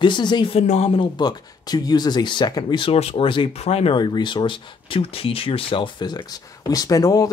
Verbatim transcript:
This is a phenomenal book to use as a second resource or as a primary resource to teach yourself physics. We spend all